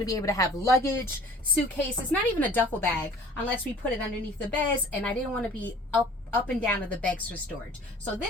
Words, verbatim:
to be able to have luggage, suitcases, not even a duffel bag, unless we put it underneath the beds, and I didn't want to be up up and down of the bags for storage. So this